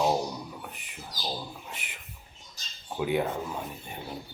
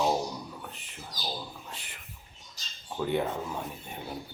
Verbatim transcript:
ओम नमः शिवाय, ओम नमः शिवाय। खोडियार हनुमान गणपति।